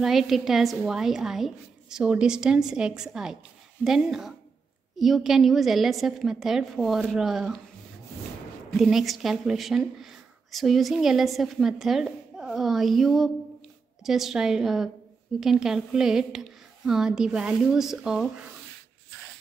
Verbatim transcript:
write it as yi, so distance xi. Then uh, you can use L S F method for uh, the next calculation. So using L S F method, uh, you just write, uh, you can calculate uh, the values of